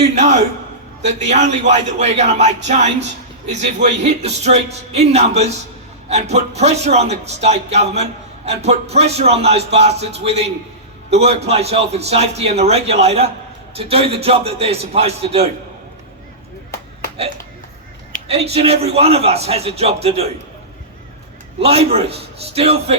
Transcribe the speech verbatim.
You know that the only way that we're going to make change is if we hit the streets in numbers and put pressure on the state government and put pressure on those bastards within the workplace health and safety and the regulator to do the job that they're supposed to do. Each and every one of us has a job to do. Labourers, steel fitters,